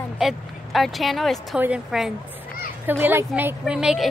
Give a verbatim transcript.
It, our channel is Toys and Friends. So we like make we make